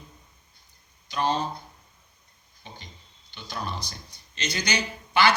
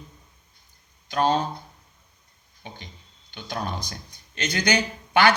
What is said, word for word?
ત્રણ, ઓકે તો ત્રણ આવશે. એ જ રીતે પાંચ